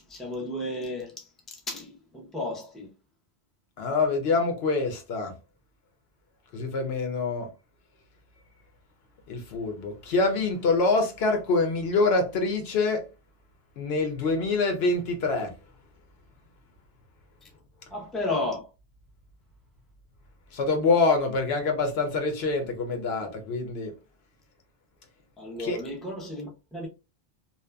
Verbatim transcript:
Siamo due opposti. Allora vediamo questa, così fai meno il furbo. Chi ha vinto l'Oscar come miglior attrice nel duemilaventitré? Ah però è stato buono perché è anche abbastanza recente come data, quindi allora che... mi ricordo se